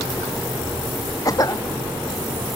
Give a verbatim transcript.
(no speech)